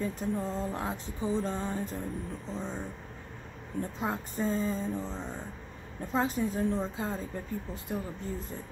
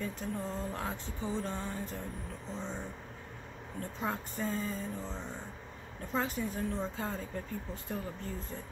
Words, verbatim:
fentanyl, oxycodone, or, or naproxen, or naproxen is a narcotic, but people still abuse it.